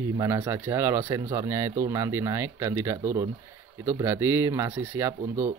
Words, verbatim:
di mana saja. Kalau sensornya itu nanti naik dan tidak turun, itu berarti masih siap untuk